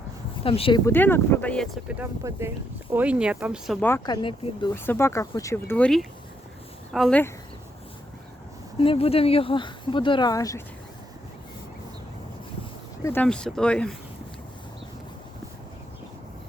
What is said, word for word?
Там ще й будинок продається, підемо подивимося. Ой, ні, там собака, не піду. Собака хоче в дворі, але не будемо його будоражити. Підемо сюди.